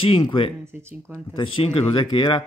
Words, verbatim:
cinque, cinquantacinque cos'è che era?